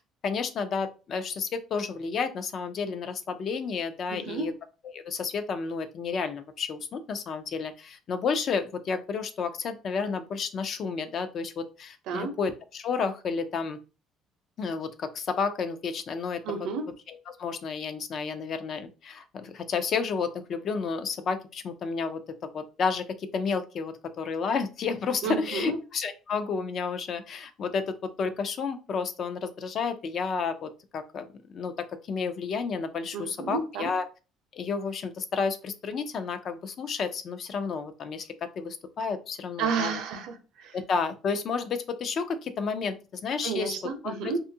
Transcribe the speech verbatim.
Конечно, да, э, что свет тоже влияет на самом деле на расслабление, да, и Мгм. как бы со светом, ну, это нереально вообще уснуть на самом деле. Но больше, вот я говорю, что акцент, наверно, больше на шуме, да, то есть вот Да. любой там шорох или там, э, вот как с собакой, ну, вечно, но это вот Мгм. вообще невозможно. Я не знаю, я, наверное, э, хотя всех животных люблю, но собаки почему-то меня вот это вот, даже какие-то мелкие вот, которые лают, я просто Мгм. уже не могу, у меня уже вот этот вот только шум, просто он раздражает. И я вот как, э, ну, так как имею влияние на большую собаку, Мгм. Да. я её, в общем-то, стараюсь приструнить, она как бы слушается, но всё равно вот там, если коты выступают, всё равно, да, вот. Э, да, то есть, может быть, вот еще какие-то моменты, ты знаешь, есть вот, Конечно. может быть Мгм.